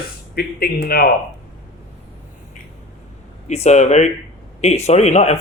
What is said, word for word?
big thing now. It's a very, hey, sorry, not